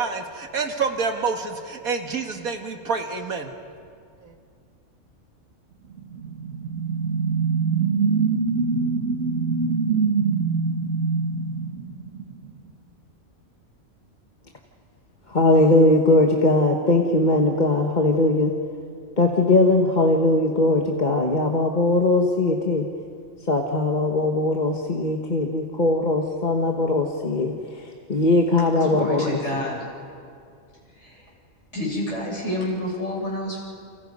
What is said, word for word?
minds and from their emotions. In Jesus' name we pray, amen. Hallelujah, glory to God. Thank you, man of God. Hallelujah. Doctor Dillon, hallelujah, glory to God. Yababoro siete, sataraboro siete, likoro sanaboro siete, yekababoro. Glory to God. Did you guys hear me before when I was